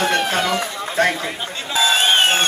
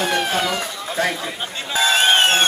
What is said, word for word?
Thank you.